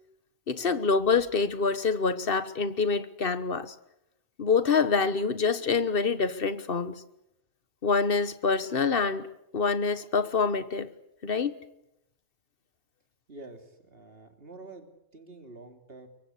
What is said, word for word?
It's a global stage versus WhatsApp's intimate canvas. Both have value just in very different forms. One is personal and one is performative, right? Yes, uh, moreover, thinking long term